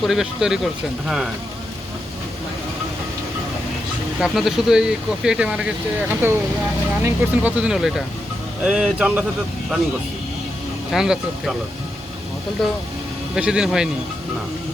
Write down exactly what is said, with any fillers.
পরিবেশ তৈরি করছেন। হ্যাঁ, আপনাদের শুধু এই কফি আইটেম আর এখন তো রানিং করছেন কতদিন হলো এটা? এই চান্দা থেকে রানিং করছি। চান্দা থেকে? তাহলে তো বেশি দিন হয়নি। না।